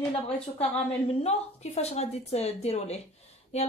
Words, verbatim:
الا بغيتو كراميل منه كيفاش غادي ديروا ليه.